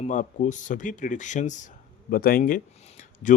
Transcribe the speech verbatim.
हम आपको सभी प्रेडिक्शंस बताएंगे जो